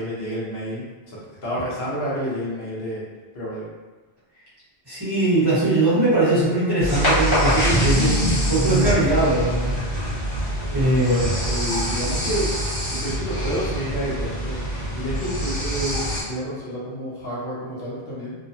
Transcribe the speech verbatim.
llegó el mail, o sea, estaba rezando para que le llegue el mail de Peor. Sí, la suya dos me parece súper interesante, porque es cargado. Eh, digamos que los juegos que hay, y de hecho, se considera como hardware como tal también.